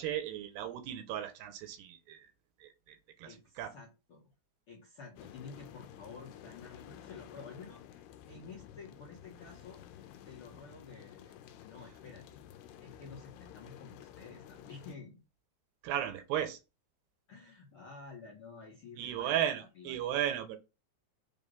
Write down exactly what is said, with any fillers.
eh, la U tiene todas las chances y, de, de, de clasificar. Exacto, exacto. Tienen que, por favor, se lo ruego. Al menos en este, por este caso, te lo ruego que no, espérate, es que nos enfrentamos con ustedes también. Claro, después. Ah, no, ahí sí. Y bueno, y bueno, pero